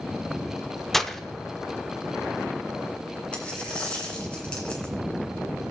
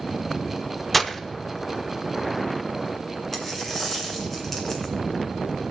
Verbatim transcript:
(no speech)